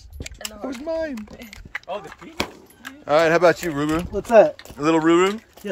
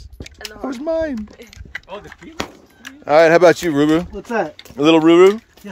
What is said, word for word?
Where's mine? Oh, the peanuts. All right, how about you, Ruru? What's that? A little Ruru?